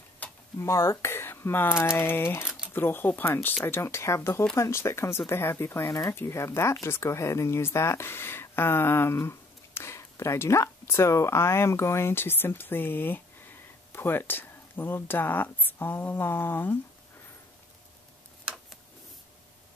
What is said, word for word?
mark my little hole punch. I don't have the hole punch that comes with the Happy Planner. If you have that, just go ahead and use that. Um, but I do not. So I am going to simply put little dots all along